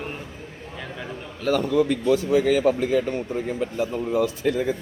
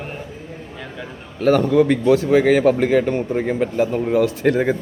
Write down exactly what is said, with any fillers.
അല്ല നമുക്കിപ്പോൾ ബിഗ് ബോസിൽ പോയി കഴിഞ്ഞാൽ പബ്ലിക്കായിട്ട് മൂത്രമൊഴിക്കാൻ പറ്റില്ല എന്നുള്ളൊരു അവസ്ഥയിലൊക്കെ